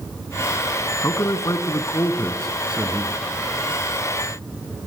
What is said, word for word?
"How can I fight for the coal pits?" said he.